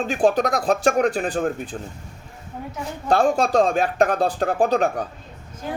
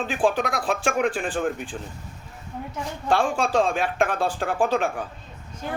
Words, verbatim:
অবধি কত টাকা খরচা করেছেন এসবের পিছনে? তাও কত হবে? এক টাকা, দশ টাকা, কত টাকা?